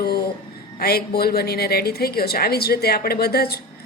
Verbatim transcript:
તો આ એક બોલ બનીને રેડી થઈ ગયો છે. આવી જ રીતે આપણે બધા જ